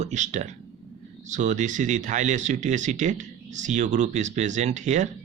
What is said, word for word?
ester. So this is ethyl acetate, C O group is present here.